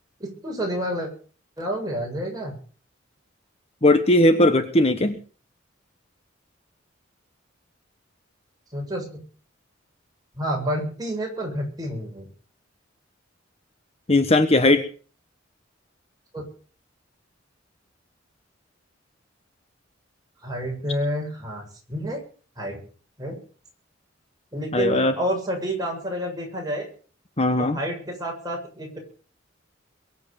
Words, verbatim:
इसको शनिवार लगाओगे आ जाएगा। बढ़ती है पर घटती नहीं क्या? सोचो हाँ बढ़ती है पर घटती नहीं है। इंसान की हाइट। हाइट है, हाँ है, हाइट है। लेकिन और सटीक आंसर अगर देखा जाए हाँ हाँ। तो हाइट के साथ साथ एक